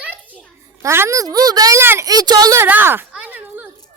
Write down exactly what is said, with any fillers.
Yalnız bu böyle üç olur ha. Aynen olur.